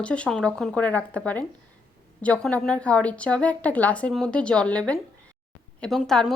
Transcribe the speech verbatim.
সংরক্ষণ করে রাখতে পারেন। যখন আপনার খাওয়ার ইচ্ছা হবে একটা গ্লাসের মধ্যে জল নেবেন এবং তার